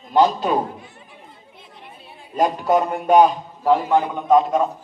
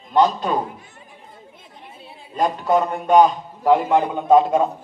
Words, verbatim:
Month left corner ಇಂದ ದಾಳಿ ಮಾಡಿ ಬಂದಂತ ಆಟಗಾರ.